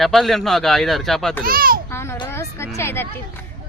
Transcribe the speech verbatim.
చపాతీలు తింటున్నావు ఐదారు చపాతీలు? అవును, రోజుకొచ్చి ఐదారు